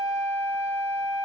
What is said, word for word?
(no speech)